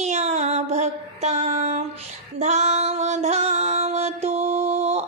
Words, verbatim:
या भक्ता धाव धाव तो